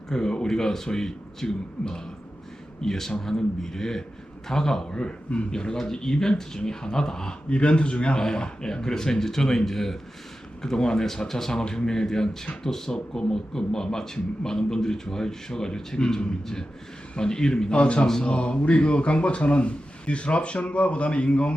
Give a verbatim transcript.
그 우리가 소위 지금 뭐 예상하는 미래에 다가올 음. 여러 가지 이벤트 중에 하나다. 이벤트 중에 하나다. 예, 예. 그래서 음. 이제 저는 이제 그동안에 사 차 산업혁명에 대한 책도 썼고 뭐, 그 뭐 마침 많은 분들이 좋아해 주셔가지고 책이 음. 좀 이제 많이 이름이 나면서. 아, 참, 어, 우리 그 강 박사는 디스럽션과 그다음에 인공